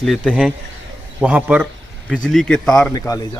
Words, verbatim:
लेते हैं, वहाँ पर बिजली के तार निकाले जाते हैं।